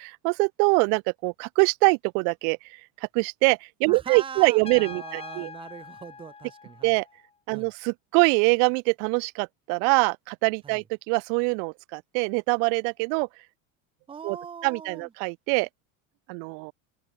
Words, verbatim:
そうすると、なんかこう隠したいとこだけ隠して、読みたい人は読めるみたいああ、になるほど、でき確かに、はい。て、あの、はい。すっごい映画見て楽しかったら、語りたいはい。時はそういうのを使って、ネタバレだけど、あこうだったみたいなあ。書いて、あの